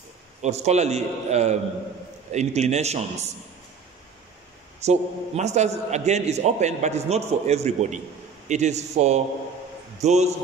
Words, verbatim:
or scholarly um, inclinations. So masters, again, is open, but it's not for everybody. It is for those